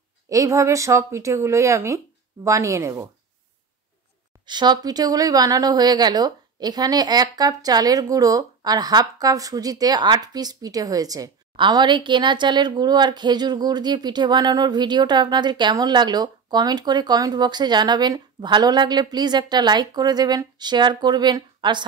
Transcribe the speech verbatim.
এইভাবে সব পিঠেগুলোই আমি বানিয়ে নেব। সব পিঠেগুলোই বানানো হয়ে গেল। এখানে এক কাপ চালের গুঁড়ো আর হাফ কাপ সুজিতে আট পিস পিঠে হয়েছে। আমার এই কেনা চালের গুঁড়ো আর খেজুর গুড় দিয়ে পিঠে বানানোর ভিডিওটা আপনাদের কেমন লাগলো কমেন্ট করে কমেন্ট বক্সে জানাবেন। ভালো লাগলে প্লিজ একটা লাইক করে দেবেন, শেয়ার করবেন আর